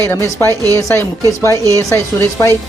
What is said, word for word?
Rameshbhai ASI, Mukeshbhai ASI, Sureshbhai